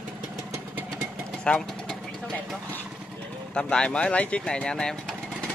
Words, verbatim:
Xong. Số đẹp luôn. Tâm Tài mới lấy chiếc này nha anh em.